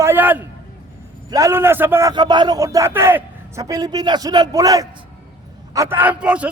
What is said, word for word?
bayan, lalo na sa mga kabaro ko dati sa Philippine National Police at Armed Forces